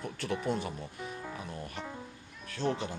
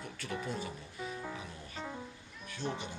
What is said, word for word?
ちょっとポンさんもあの評価なんか